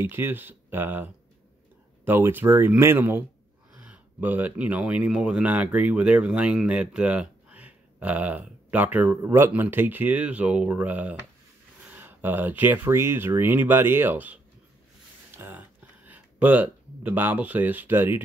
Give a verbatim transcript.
Beaches, uh, though it's very minimal, but, you know, any more than I agree with everything that uh, uh, Doctor Ruckman teaches, or uh, uh, Jeffries, or anybody else. Uh, but the Bible says, study